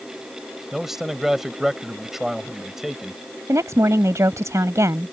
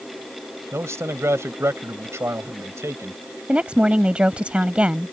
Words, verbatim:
No stenographic record of the trial had been taken. The next morning they drove to town again,